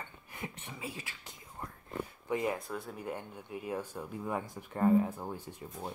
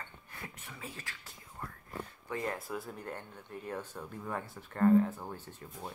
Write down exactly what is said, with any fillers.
Just make it your keyword. But yeah, so this is gonna be the end of the video. So leave a like and subscribe. As always, it's your boy.